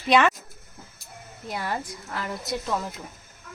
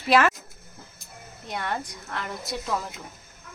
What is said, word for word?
পেঁয়াজ পেঁয়াজ আর হচ্ছে টমেটো